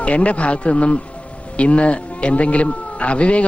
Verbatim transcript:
എന്റെ ഭാഗത്തു നിന്നും ഇന്ന് എന്തെങ്കിലും അവിവേകം